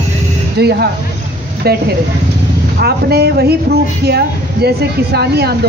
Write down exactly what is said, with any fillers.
जो यहाँ बैठे रहे। आपने वही प्रूफ किया जैसे किसानी आंदोलन